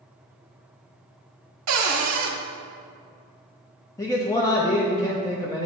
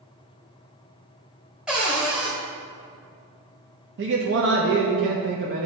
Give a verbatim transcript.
He gets one idea and he can't think of any